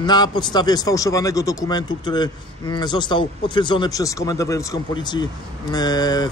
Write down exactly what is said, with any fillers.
na podstawie sfałszowanego dokumentu, który został potwierdzony przez Komendę Wojewódzką Policji